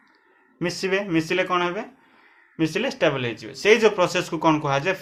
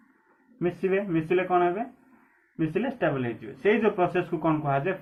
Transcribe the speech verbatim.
मिसिबे मिसिले कौन हे मिसिले स्टेबल हो से जो प्रोसेस को कौन कह